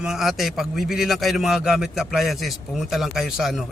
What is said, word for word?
Mga ate, pag bibili lang kayo ng mga gamit na appliances, pumunta lang kayo sa ano,